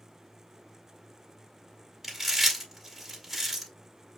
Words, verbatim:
(no speech)